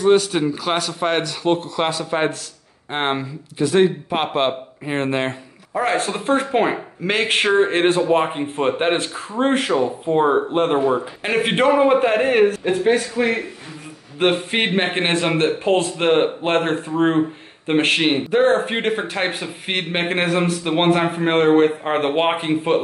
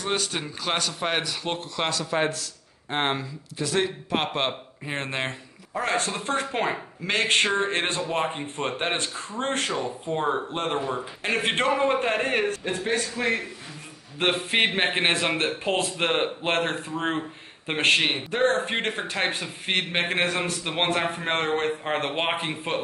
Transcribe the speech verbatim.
list and classifieds, local classifieds, um, because they pop up here and there. All right, so the first point, make sure it is a walking foot. That is crucial for leather work. And if you don't know what that is, it's basically the feed mechanism that pulls the leather through the machine. There are a few different types of feed mechanisms. The ones I'm familiar with are the walking foot